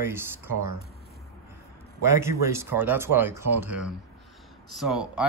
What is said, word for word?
race car. Wacky race car, that's what I called him. So I